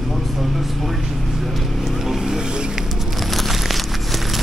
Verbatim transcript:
Abi sarıda spora gideceğiz biz ya.